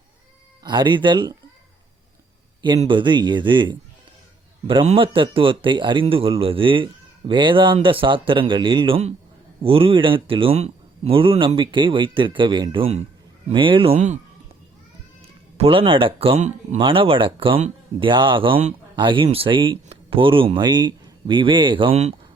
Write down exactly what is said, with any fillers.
அறிதல் என்பது எது? பிரம்ம தத்துவத்தை அறிந்து கொள்வது வேதாந்த சாத்திரங்களிலும் குருவிடத்திலும் முழு நம்பிக்கை வைத்திருக்க வேண்டும். மேலும் புலனடக்கம், மனவடக்கம், தியாகம், அகிம்சை, பொறுமை, விவேகம்,